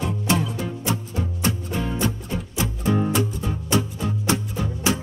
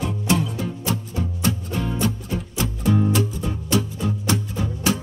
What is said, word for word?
(no speech)